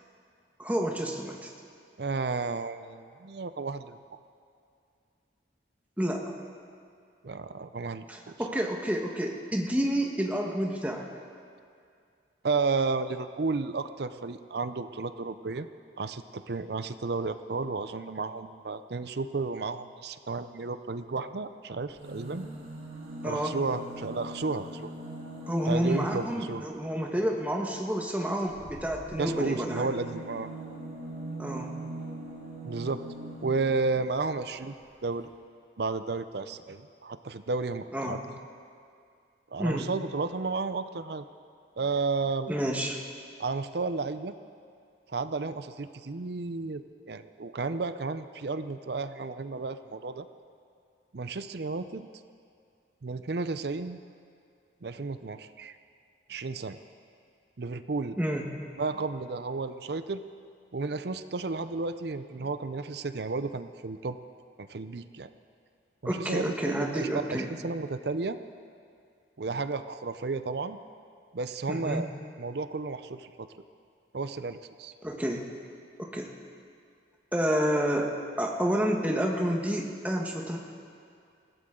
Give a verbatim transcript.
هو تستمت رقم واحد لا لا رقم واحد اوكي اوكي اوكي اديني الارجيومنت بتاعك. آه، ليفربول اكتر فريق عنده بطولات اوروبيه مع ستة بري... مع ستة دوري ابطال، واظن معاهم اتنين سوبر ومعاهم لسه كمان يوروبا ليج واحده مش عارف تقريبا خسروها مش لا خسروها خسروها هو هم معاهم هم تقريبا معاهم السوبر بس هو معاهم بتاع اليوروبا ليج ولا هو القديم اه اه بالظبط، ومعاهم عشرين دوري بعد الدوري بتاع السنه حتى في الدوري هم اه على مستوى البطولات هم معاهم اكتر حاجه. آه ماشي. على مستوى اللعيبه فعدى عليهم اساطير كتير يعني، وكمان بقى كمان في ارجيومنت بقى احنا مهمه بقى في الموضوع ده. مانشستر يونايتد من اتنين وتسعين ل ألفين واتناشر عشرين سنه، ليفربول ما قبل ده هو المسيطر، ومن ألفين وستاشر لحد دلوقتي يمكن هو كان بينافس السيتي يعني برضه كان في التوب كان في البيك يعني. اوكي اوكي هديك اوكي عشرين سنه متتاليه وده حاجه خرافيه طبعا، بس هم الموضوع كله محصور في الفتره دي هو السير اليكس. اوكي اوكي آه اولا الارجيومنت دي انا مش متفق